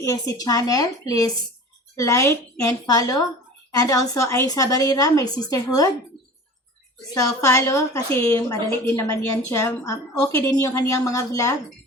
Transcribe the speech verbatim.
A C channel. Please like and follow. And also, Aisa Barrera, my sisterhood. So, follow kasi madali din naman yan siya. Um, okay din yung kaniyang mga vlog.